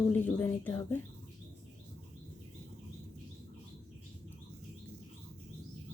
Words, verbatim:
গুলি জুড়ে নিতে হবে।